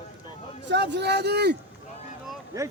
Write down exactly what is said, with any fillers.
Shots ready!